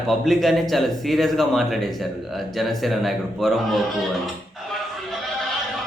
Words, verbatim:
Public గానే చాలా serious గా మాట్లాడేశారు జనసేన నాయకుడు పొరంబోకు అని.